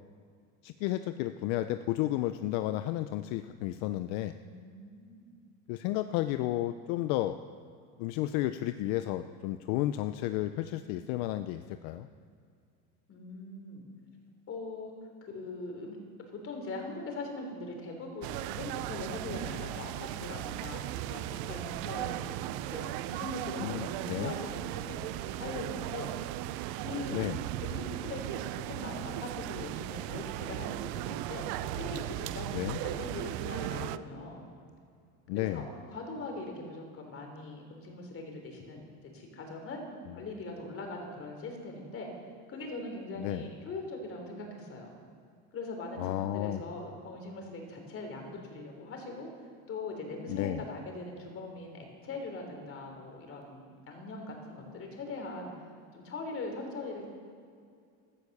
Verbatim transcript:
식기세척기를 구매할 때 보조금을 준다거나 하는 정책이 가끔 있었는데, 그 생각하기로 좀 더 음식물 쓰레기를 줄이기 위해서 좀 좋은 정책을 펼칠 수 있을 만한 게 있을까요? 음. 어 그 보통 이제 한국에 사시는 분들이 대부분은 우리나라에서 사시는 네. 네. 네. 그래서 네. 과도하게 이렇게 무조건 많이 음식물 쓰레기를 내시는 이제 지 가정은 음. 관리비가 더 올라가는 그런 시스템인데, 그게 저는 굉장히 네. 효율적이라고 생각했어요. 그래서 많은 아. 집안들에서 어 음식물 쓰레기 자체의 양도 줄이려고 하시고, 또 이제 냄새가 네. 나게 되는 주범인 액체류라든가 뭐 이런 양념 같은 것들을 최대한 좀 처리를 선처리를